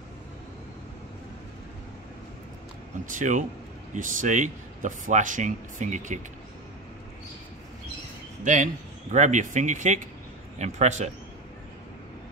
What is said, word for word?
until you see the flashing finger kick. Then grab your finger kick and press it.